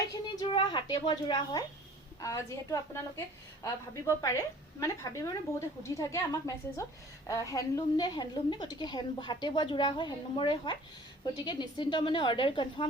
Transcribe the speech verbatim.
এইখিনি জোৰা হাতে বোৱা জোৰা হয় যেহেতু আপোনালোকে ভাবিব পাৰে মানে ভাবিবৰে বহুতে সুধি থাকে আমাক মেছেজত হ্যান্ডলুম নে হ্যান্ডলুম নে গতিকে হাতে বোৱা জোৰা হয় হ্যান্ডলুমৰে হয় গতিকে নিশ্চিন্ত মানে অৰ্ডাৰ কনফাৰ্ম